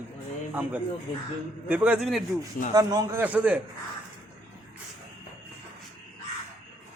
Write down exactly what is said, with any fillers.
আম গাছ পেঁপে গাছ দিবি না একটু তার লঙ্কা গাছটা দে